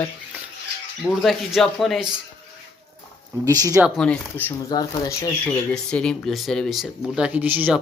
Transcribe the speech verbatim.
Buradaki Japones, dişi Japones kuşumuz arkadaşlar, şöyle göstereyim, gösterebilirsek. Buradaki dişi Japones